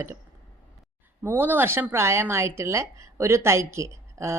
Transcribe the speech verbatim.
പറ്റും. മൂന്ന് വർഷം പ്രായമായിട്ടുള്ള ഒരു തൈക്ക്